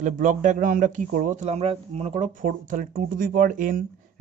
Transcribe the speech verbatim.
তাহলে block diagram আমরা কি করব, তাহলে আমরা মনে করো ফোর, তাহলে two to the power N